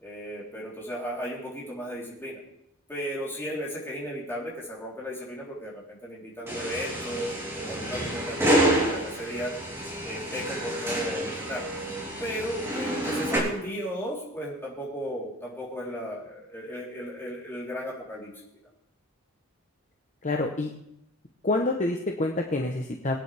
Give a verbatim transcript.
Eh, pero entonces hay un poquito más de disciplina. Pero sí hay veces que es inevitable que se rompe la disciplina porque de repente me invitan a un evento o en ese día eh, peca por no invitar. Pero si fue un día o dos, pues tampoco, tampoco es la, el, el, el, el gran apocalipsis, digamos. Claro, ¿y cuándo te diste cuenta que necesitabas